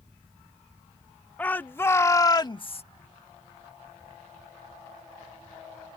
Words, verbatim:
Advance!